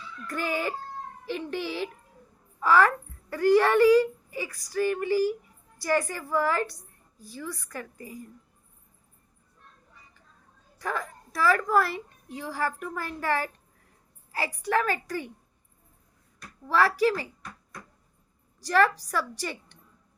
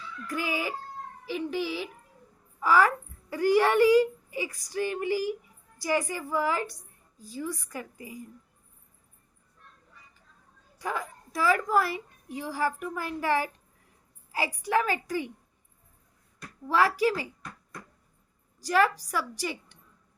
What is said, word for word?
great indeed और really extremely जैसे words use करते हैं। Third point, you have to mind that exclamatory वाक्य में जब सब्जेक्ट